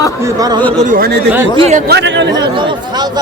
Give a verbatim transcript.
বারো হাজার করি হয় নাই দেখি